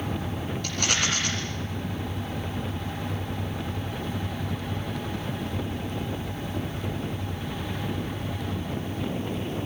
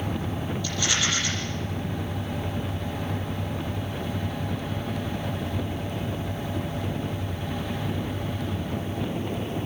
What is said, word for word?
(no speech)